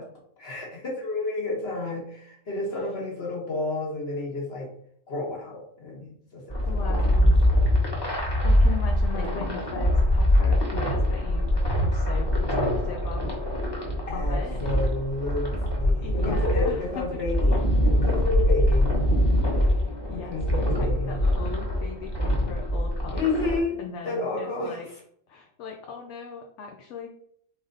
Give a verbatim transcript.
It's a really good time. They just start off on these little balls and then they just like grow out. And it's so sad. Wow. I can imagine like when you first pop her up ears that you become so protective of, of it. Absolutely. It becomes, yeah. it becomes a baby. It becomes a little baby. Yes, it's like baby. That little baby pamper at all costs. Mm-hmm. And then at all it's costs. like, like, oh no, actually